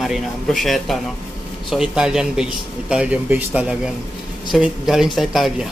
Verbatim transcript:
Marina, bruschetta, no? So, Italian based. Italian based talaga. So, it, galing sa Italia.